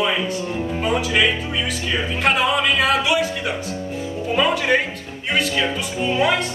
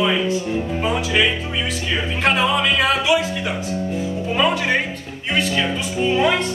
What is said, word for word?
Pulmão direito e o esquerdo. Em cada homem há dois que dançam. O pulmão direito e o esquerdo. Os pulmões